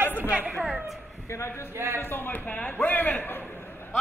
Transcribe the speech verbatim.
doesn't get hurt. Can I just yes. use this on my pad? Wait a minute.